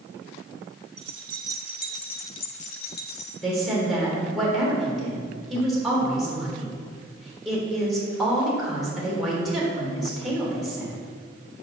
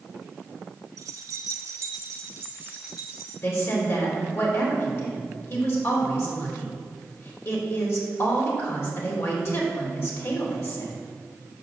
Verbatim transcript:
They said that whatever he did, he was always lucky. It is all because of a white tip on his tail, they said.